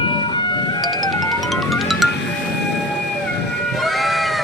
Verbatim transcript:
(no speech)